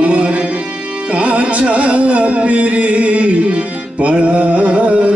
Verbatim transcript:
काचा पिरी पड़ा